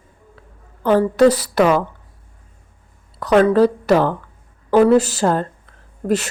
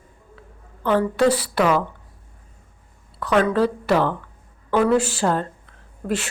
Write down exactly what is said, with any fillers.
অন্তঃস্থ খণ্ডত্ব অনুস্বার